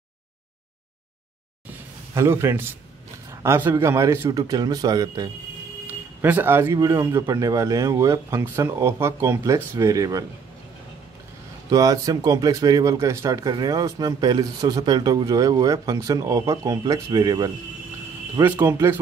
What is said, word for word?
Hello friends, आप सभी का हमारे इस यूट्यूब चैनल में स्वागत है। फ्रेंड्स, आज की वीडियो में हम जो पढ़ने वाले हैं वो है function of a complex variable. तो आज से हम कॉम्प्लेक्स वेरिएबल का स्टार्ट कर रहे हैं और उसमें हम पहले सबसे पहले टॉपिक जो है वो है function of a complex variable. तो फ्रेंड्स, कॉम्प्लेक्स